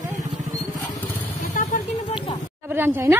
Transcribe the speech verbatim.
जान्छ हैन